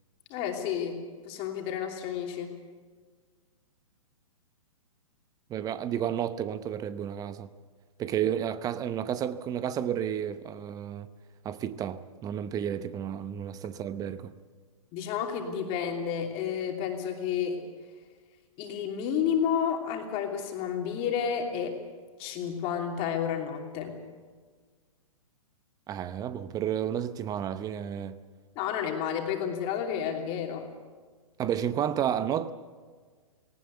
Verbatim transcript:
Eh sì, possiamo chiedere ai nostri amici. Poi, ma dico a notte quanto verrebbe una casa. Perché io a casa, una casa, una casa vorrei eh, affittare, non non prendere tipo una, una stanza d'albergo. Diciamo che dipende, eh, penso che il minimo al quale possiamo ambire è cinquanta euro a notte. Eh, vabbè, per una settimana alla fine. No, non è male, poi considerato che è alghero. Vabbè, cinquanta a notte.